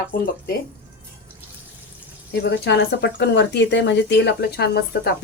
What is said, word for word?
टाकून बघते. हे बघा छान असं पटकन वरती येत आहे, म्हणजे तेल आपलं छान मस्त तापलं.